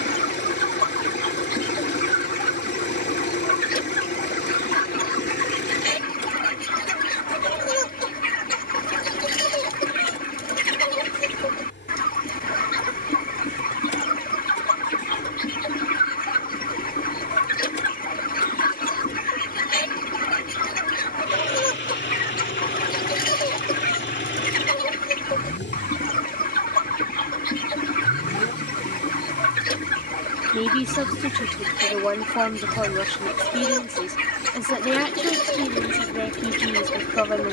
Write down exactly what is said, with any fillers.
may be substituted for the one formed upon Russian experiences, is that the actual experience of refugees with government